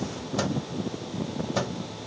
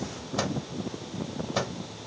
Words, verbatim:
(no speech)